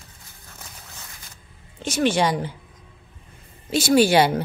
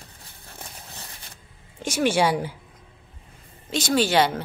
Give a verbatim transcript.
İçmeyeceksin mi? İçmeyeceksin mi?